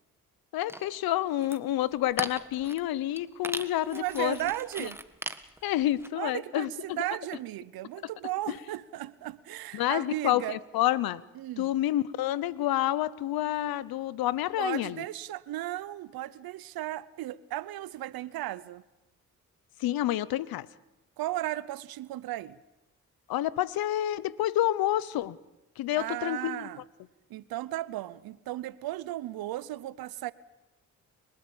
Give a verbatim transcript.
É, fechou. Um, um outro guardanapinho ali com um jarro de Não é flores. verdade? É, isso Olha é. que praticidade, amiga. Muito bom. Mas, de qualquer Amiga, forma, tu me manda igual a tua do, do Homem-Aranha pode ali. deixar. Não, pode deixar. Amanhã você vai estar em casa? Sim, amanhã eu tô em casa. Qual horário eu posso te encontrar aí? Olha, pode ser depois do almoço, que daí eu tô tranquila em Ah, casa. então tá bom. Então depois do almoço eu vou passar